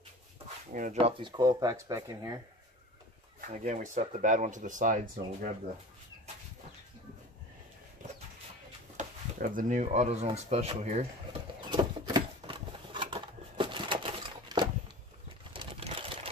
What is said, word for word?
I'm going to drop these coil packs back in here. And again, we set the bad one to the side, so we'll grab the grab the new AutoZone Special here.